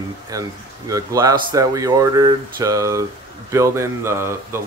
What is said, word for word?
and the glass that we ordered to build in the, the